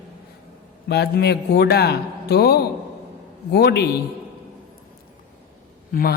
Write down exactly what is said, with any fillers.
बाद में घोड़ा तो घोड़ी।